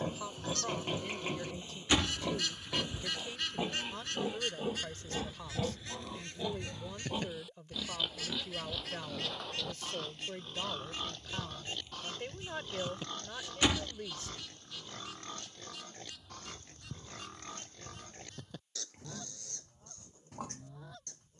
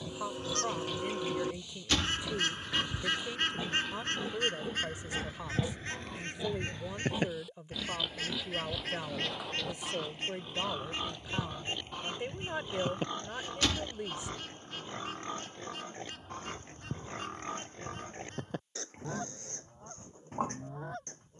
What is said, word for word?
pop crop in here in eighteen twenty-two, there came to be unheard of prices for hops, and fully one-third of the crop in the Puyallup Valley was sold for a dollar a pound. But they were not ill, not in the least.